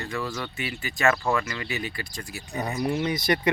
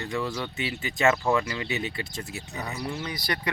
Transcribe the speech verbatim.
जवळजवळ तीन ते चार फवारणी मी डेलिकेटच्याच घेतल्या. मग मी शेतकरी